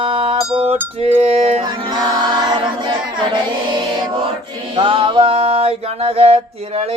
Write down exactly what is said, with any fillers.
போற்றி காவாய் கனக திரளே